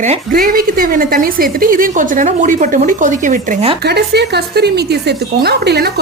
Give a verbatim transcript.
கிரேவிக்கு தேவையான தண்ணி சேர்த்துட்டு இதையும் கொஞ்ச நேரம் மூடி போட்டு மூடி கொதிக்க விட்டுருங்க. கடைசியா கஸ்தூரி மீத்தி சேர்த்துக்கோங்க. அப்படி இல்லைன்னா